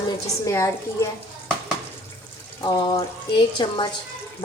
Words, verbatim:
मिर्च इसमें ऐड की है और एक चम्मच